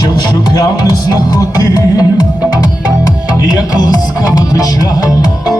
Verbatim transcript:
що шукав, не знаходив, як ласкава печаль.